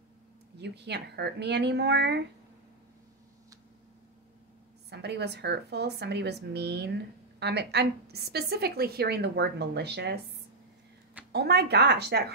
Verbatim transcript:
You can't hurt me anymore. Somebody was hurtful. Somebody was mean. I'm, I'm specifically hearing the word malicious. Oh my gosh, that